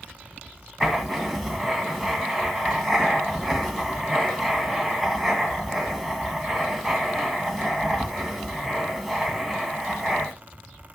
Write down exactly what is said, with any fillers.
(no speech)